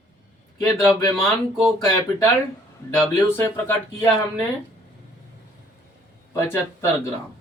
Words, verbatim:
के द्रव्यमान को कैपिटल डब्ल्यू से प्रकट किया हमने पचहत्तर ग्राम।